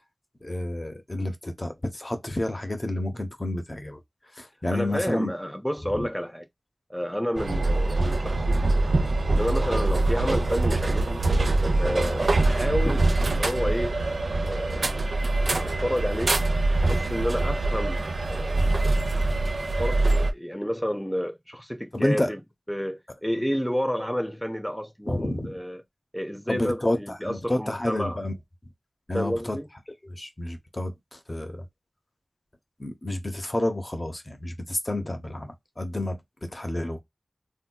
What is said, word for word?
آه، اللي بتت- بتتحط فيها الحاجات اللي ممكن تكون بتعجبك. يعني انا فاهم. مثلا. آه، بص اقول لك على حاجه. آه، انا من آه، من شخصيتي ان انا مثلا لو في عمل فني مش عاجبني، آه، بحاول ان هو ايه، آه، اتفرج عليه بحيث ان انا افهم فرق، يعني مثلا شخصيه طب انت الكاتب، آه، ايه إيه اللي ورا العمل الفني ده اصلا، آه، آه، ازاي طب ده بتقعد بي- تح- بيأثر في بتقعد تحلل المجتمع. بقى. يعني فاهم هو بتقعد قصدي؟ تحلل، مش مش بتقعد آه، مش بتتفرج وخلاص، يعني مش بتستمتع بالعمل قد ما بتحلله.